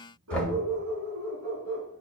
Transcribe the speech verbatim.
(no speech)